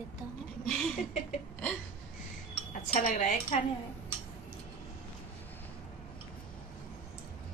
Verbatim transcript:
अच्छा लग रहा है खाने में।